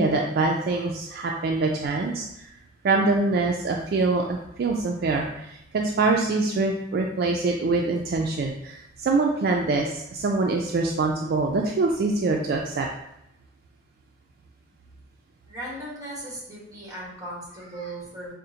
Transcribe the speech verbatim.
Yeah, that bad things happen by chance. Randomness uh, feel, feels unfair. Conspiracies re- replace it with intention. Someone planned this, someone is responsible. That feels easier to accept. Randomness is deeply uncomfortable for